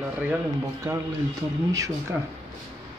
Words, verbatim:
Le regalo imbocarle el tornillo acá.